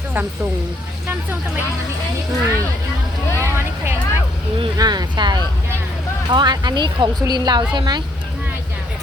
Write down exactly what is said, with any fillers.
ซัมซุงซัมซุงทำไมอันนี้อืมอ๋ออันนี้แพงไหมอืมอ่าใช่อ๋ออันนี้ของสุรินทร์เราใช่ไหม